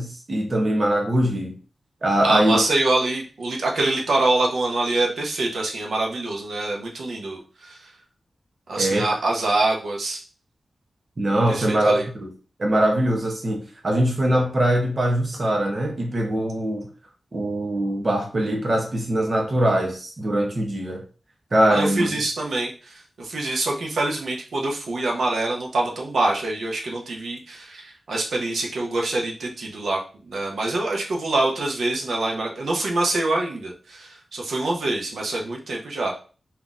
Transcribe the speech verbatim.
e também Maragogi. A- Ah, Aí, Maceió ali, o, lit- aquele litoral alagoano ali é perfeito, assim, é maravilhoso, né? É muito lindo, assim, a- é, as águas, nossa, é perfeito ali. maravilhoso. É maravilhoso, assim. A gente foi na praia de Pajuçara, né? E pegou o, o barco ali para as piscinas naturais durante o dia. Ah, Cara, eu é fiz isso também. Eu fiz isso, só que infelizmente quando eu fui a maré ela não estava tão baixa, e eu acho que eu não tive a experiência que eu gostaria de ter tido lá, né? Mas eu acho que eu vou lá outras vezes, né? Lá em Mara... Eu não fui em Maceió ainda, só fui uma vez, mas faz muito tempo já.